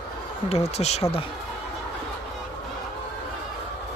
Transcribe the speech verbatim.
এটা হচ্ছে সাদা।